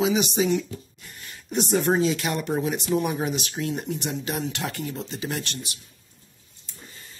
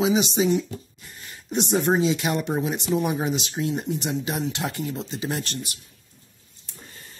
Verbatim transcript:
When this thing, this is a vernier caliper, when it's no longer on the screen, that means I'm done talking about the dimensions.